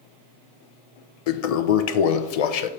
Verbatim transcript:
The Gerber toilet flushing.